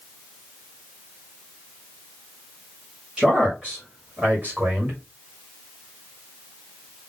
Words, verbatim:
"Sharks!" I exclaimed.